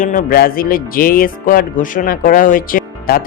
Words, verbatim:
জন্য ব্রাজিলের যে স্কোয়াড ঘোষণা করা হয়েছে তা